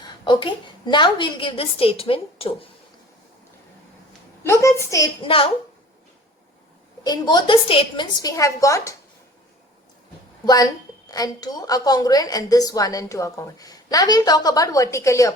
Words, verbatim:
Okay, now we'll give the statement two. Look at state now. In both the statements we have got one and two are congruent and this one and two are congruent. Now we'll talk about vertically